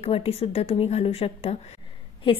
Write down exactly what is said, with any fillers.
एक वाटी सुद्धा तुम्ही घालू शकता। हे